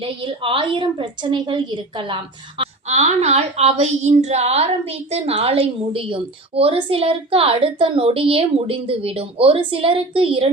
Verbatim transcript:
இடையில் ஆயிரம் பிரச்சனைகள் இருக்கலாம். ஆனால் அவை இன்று ஆரம்பித்து நாளை முடியும். ஒரு சிலருக்கு அடுத்த நொடியே முடிந்துவிடும். ஒரு சிலருக்கு இரண்டு